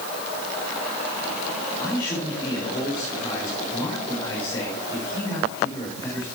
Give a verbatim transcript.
Why shouldn't it be a whole surprise to Mark when I say if he got Peter a better